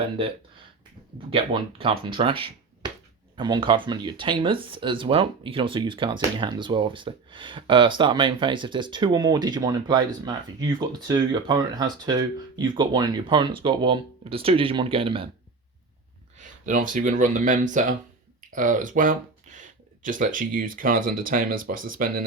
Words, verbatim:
spend it. Get one card from trash. And one card from under your Tamers as well. You can also use cards in your hand as well, obviously. Uh, start main phase. If there's two or more Digimon in play, doesn't matter if you've got the two, your opponent has two, you've got one and your opponent's got one. If there's two Digimon, go to Mem. Then obviously we're going to run the Mem setter uh, as well. Just lets you use cards under Tamers by suspending